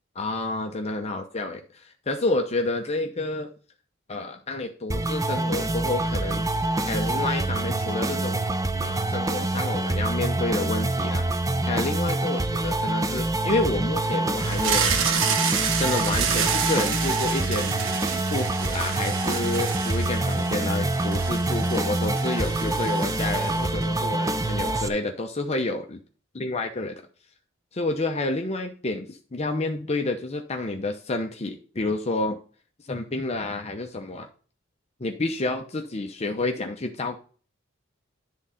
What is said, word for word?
啊，真的很好笑诶。可是我觉得这个，呃，当你独自生活过后，可能还有另外一方面，除了这种呃生活上我们要面对的问题啊，还有另外一个，我觉得真的是，因为我目前我还没有真的完全一个人住过一间屋子啊，还是租一间房间来独自住过，我都是有，比如说有我家人或者是我的朋友之类的，都是会有另外一个人的。所以我觉得还有另外一点要面对的，就是当你的身体，比如说生病了啊，还是什么啊，你必须要自己学会怎样去照